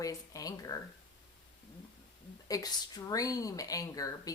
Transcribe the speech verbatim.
always anger, extreme anger,